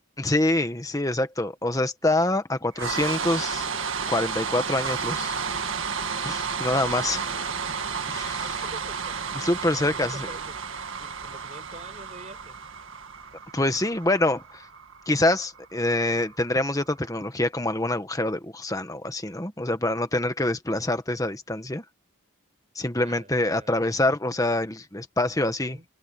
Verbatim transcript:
Sí, sí, exacto. O sea, está a cuatrocientos cuarenta y cuatro años luz, nada más. Súper ¿Y cerca. cuánto Sí. fue? ¿Que qui- como quinientos años de viaje? Pues sí, bueno, quizás eh, tendríamos cierta tecnología como algún agujero de gusano o así, ¿no? O sea, para no tener que desplazarte esa distancia, simplemente Eh, atravesar, o sea, el espacio así.